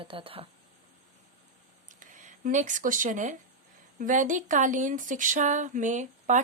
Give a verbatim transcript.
जाता था। Next question है, वैदिक कालीन शिक्षा में